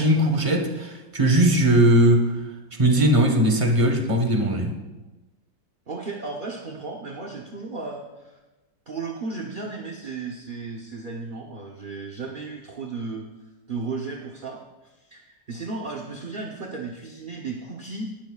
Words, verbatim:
une courgette que juste je, je me disais non, ils ont des sales gueules, j'ai pas envie de les manger. Ok, en vrai je comprends, mais moi j'ai toujours, euh, pour le coup j'ai bien aimé ces, ces, ces aliments, euh, j'ai jamais eu trop de, de rejet pour ça. Et sinon, euh, je me souviens une fois tu avais cuisiné des cookies